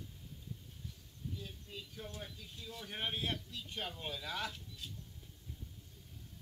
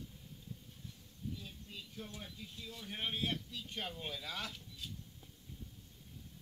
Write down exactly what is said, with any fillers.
Ty pičo, vole, ty si ožralý jak píča, vole, dáš?